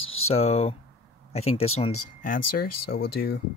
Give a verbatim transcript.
So I think this one's answer, so we'll do